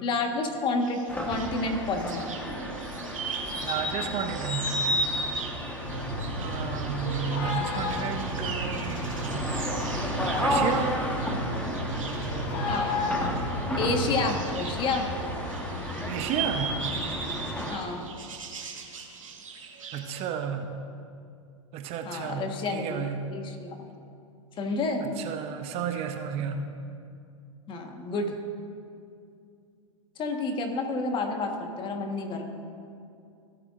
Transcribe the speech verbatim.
Largest continent continent कौन सा है? Largest continent. Largest continent. Asia. Asia. Asia. हाँ. अच्छा. अच्छा अच्छा. रशिया. एशिया. समझे? अच्छा समझ गया समझ गया. हाँ गुड. चल ठीक है अपना थोड़ी देर बाद में बात करते हैं मेरा मन नहीं कर रहा.